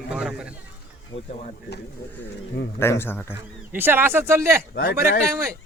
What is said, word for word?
Time सांगा time. विशाल असं चाल दे. बरं टाइम आहे.